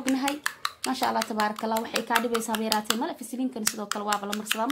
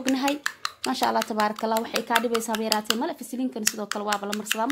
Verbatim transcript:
ognahay ما شاء الله تبارك الله وحي كادي بيسابيراتي مال فسلين كان sidoo kale waa bala marsadaa